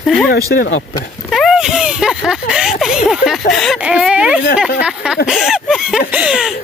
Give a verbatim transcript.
Ja, ist denn ein Appe? Ey!